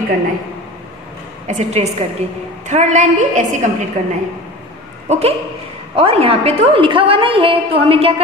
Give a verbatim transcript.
करना है, ऐसे ट्रेस करके। थर्ड लाइन भी ऐसे कंप्लीट करना है। ओके, और यहाँ पे तो लिखा हुआ नहीं है तो हमें क्या